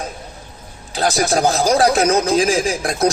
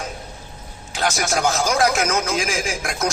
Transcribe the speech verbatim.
clase trabajadora que no tiene recursos